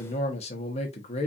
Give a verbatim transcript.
enormous and will make the great